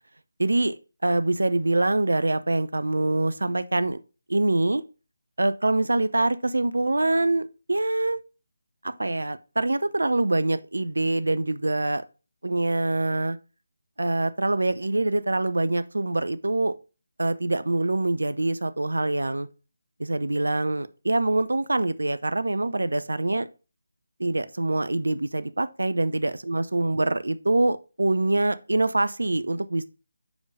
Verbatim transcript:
Jadi, eee, bisa dibilang dari apa yang kamu sampaikan ini, eee, kalau misal ditarik kesimpulan, ya apa ya, ternyata terlalu banyak ide dan juga punya, eee, terlalu banyak ide dari terlalu banyak sumber itu, eee, tidak melulu menjadi suatu hal yang bisa dibilang ya menguntungkan gitu ya. Karena memang pada dasarnya tidak semua ide bisa dipakai dan tidak semua sumber itu punya inovasi untuk bis